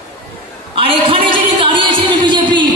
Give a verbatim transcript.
আর এখানে যিনি দাঁড়িয়েছেন বিজেপি